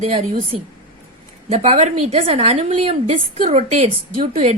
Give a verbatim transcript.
they are using. The power meters, an aluminum disc rotates due to a